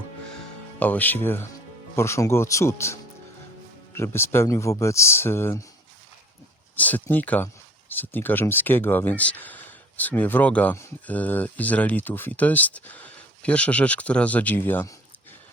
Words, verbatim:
a właściwie proszą go o cud, żeby spełnił wobec setnika, setnika rzymskiego, a więc w sumie wroga Izraelitów. I to jest pierwsza rzecz, która zadziwia.